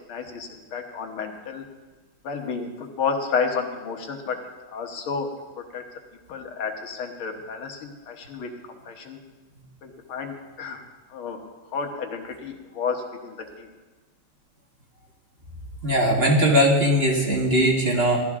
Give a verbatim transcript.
recognize its impact on mental well-being. Football thrives on emotions, but it also protects the people at the center. Balancing passion with compassion will define uh, how identity was within the game. Yeah, mental well-being is indeed, you know,